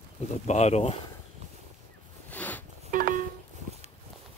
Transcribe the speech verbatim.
with a bottle.